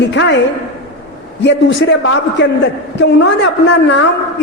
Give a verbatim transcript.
लिखा है ये दूसरे बाब के अंदर कि उन्होंने अपना नाम